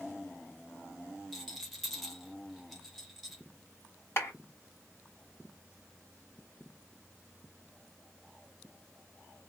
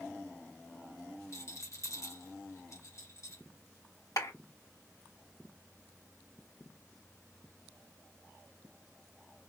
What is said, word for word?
(no speech)